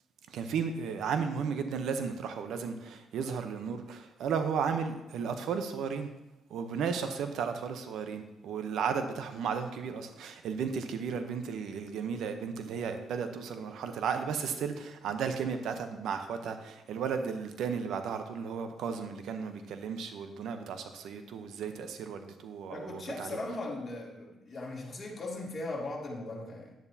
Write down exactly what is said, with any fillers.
كان في عامل مهم جدا لازم نطرحه ولازم يظهر للنور، الا هو عامل الاطفال الصغيرين وبناء الشخصيات بتاع الاطفال الصغيرين، والعدد بتاعهم هم عددهم كبير اصلا. البنت الكبيره، البنت الجميله، البنت اللي هي بدات توصل لمرحله العقل بس ستيل عندها الكيمياء بتاعتها مع اخواتها. الولد الثاني اللي بعدها على طول اللي هو كاظم اللي كان ما بيتكلمش، والبناء بتاع شخصيته وازاي تاثير والدته. انا كنت شايف صراحه يعني شخصيه كاظم فيها بعض المبالغه يعني